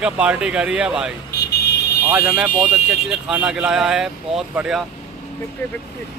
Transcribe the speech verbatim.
का पार्टी करी है भाई, आज हमें बहुत अच्छे अच्छे खाना खिलाया है, बहुत बढ़िया।